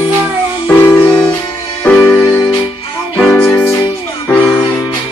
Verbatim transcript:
(no speech)